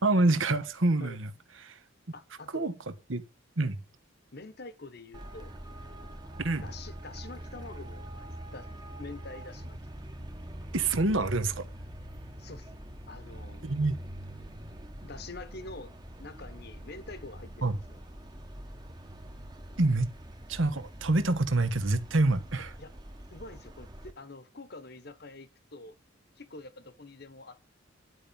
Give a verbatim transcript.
あ、マジか。そうなんや。福あと、岡って、うん。明太子で言うと、うん。だし、だし巻き卵もありだ、明太だし巻き。え、そんなんあるんすか？そうっす。あの、えだし巻きの中に明太子が入ってるんですあ、よ。え、めっちゃなんか食べたことないけど絶対うまい。いや、うまいんですよ。これ、ぜあの、福岡の居酒屋行くと、結構やっぱどこにでもあって、